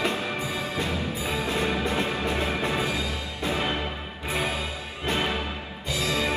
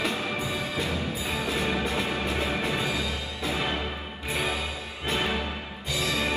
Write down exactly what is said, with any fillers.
(no speech)